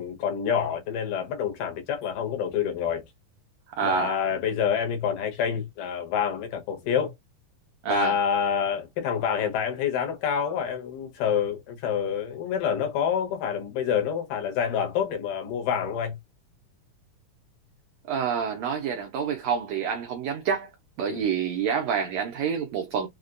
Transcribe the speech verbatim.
còn nhỏ cho nên là bất động sản thì chắc là không có đầu tư được rồi. À. Và bây giờ em đi còn hai kênh là vàng với cả cổ phiếu. À. À, cái thằng vàng hiện tại em thấy giá nó cao quá, em sợ em sợ không biết là nó có có phải là bây giờ nó có phải là giai đoạn tốt để mà mua vàng không anh? À, nói giai đoạn tốt hay không thì anh không dám chắc, bởi vì giá vàng thì anh thấy một phần